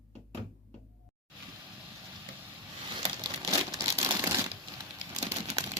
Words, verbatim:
(no speech)